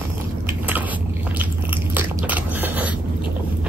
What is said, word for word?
(no speech)